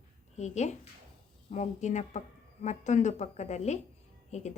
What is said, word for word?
ಹೀಗೆ ಮೊಗ್ಗಿನ ಪಕ್ ಮತ್ತೊಂದು ಪಕ್ಕದಲ್ಲಿ ಹೀಗೆ